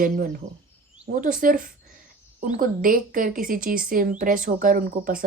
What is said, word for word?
Genuine हो। वो तो सिर्फ उनको देख कर किसी चीज़ से इम्प्रेस होकर उनको पसंद